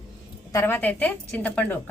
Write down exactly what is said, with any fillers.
తర్వాత అయితే చింతపండు